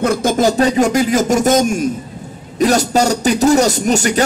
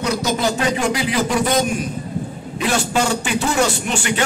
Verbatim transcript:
Cortoplaterio Emilio Perdón y las partituras musicales.